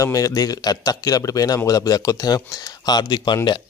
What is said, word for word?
මේ දෙක ඇත්තක් කියලා අපිට පේනවා. මොකද අපි දැක්කොත් එහෙම හාර්දික් පණ්ඩ්‍යා